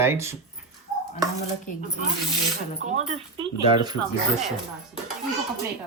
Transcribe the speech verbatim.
rights అన్నములకి egg dad food this ఇంకొక plate